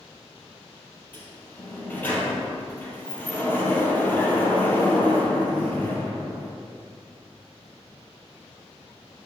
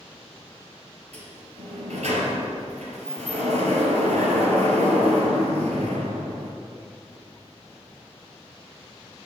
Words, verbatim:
(no speech)